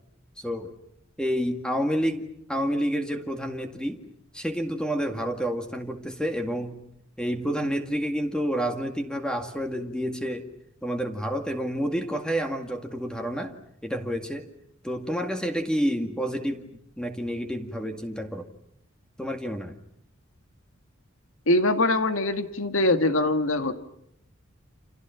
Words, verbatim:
So এই আওয়ামী লীগ আওয়ামী লীগের যে প্রধান নেত্রী, সে কিন্তু তোমাদের ভারতে অবস্থান করতেছে, এবং এই প্রধান নেত্রীকে কিন্তু রাজনৈতিকভাবে আশ্রয় দে- দিয়েছে তোমাদের ভারত, এবং মোদির কথাই আমার যতটুকু ধারণা এটা হয়েছে। তো তোমার কাছে এটা কি পজিটিভ নাকি নেগেটিভ ভাবে চিন্তা করো? তোমার কি মনে হয়? এই ব্যাপারে আমার নেগেটিভ চিন্তাই আছে, কারণ দেখো,